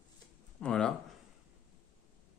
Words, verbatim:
Voilà.